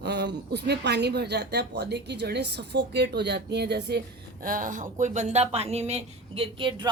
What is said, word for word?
उसमें पानी भर जाता है, पौधे की जड़ें सफोकेट हो जाती हैं, जैसे आ, कोई बंदा पानी में गिर के